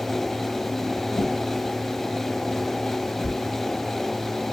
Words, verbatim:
(no speech)